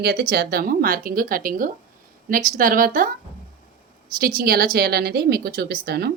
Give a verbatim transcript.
అయితే చేద్దాము marking cutting next తర్వాత స్టిచ్చింగ్ ఎలా చేయాలనేది మీకు చూపిస్తాను.